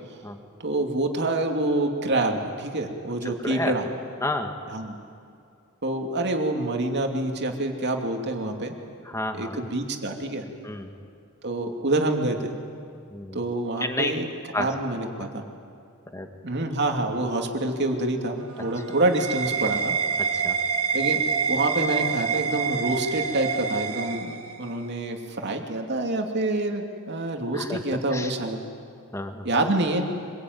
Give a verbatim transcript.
हाँ। तो वो था वो क्रैब, ठीक है? वो अच्छा जो क्रैब, केकड़ा। हाँ। हाँ, तो अरे वो मरीना बीच या फिर क्या बोलते हैं वहाँ पे, हाँ, हाँ। एक बीच था, ठीक है? हुँ। तो उधर हम गए थे, तो हुँ, वहाँ पे चेन्नई के पास? क्रैब मैंने खा था। शायद। हुँ, हाँ, हाँ, वो हॉस्पिटल के उधर ही था, थोड़ा अच्छा, थोड़ा डिस्टेंस पड़ा था। अच्छा। लेकिन वहाँ पे मैंने खाया था एकदम रोस्टेड टाइप का था, एकदम उन्होंने फ्राई किया था या फिर अ, रोस्ट ही किया था उन्हें शायद, हाँ, हाँ। याद नहीं है।